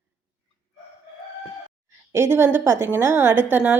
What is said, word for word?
இது வந்து பார்த்திங்கன்னா அடுத்த நாள்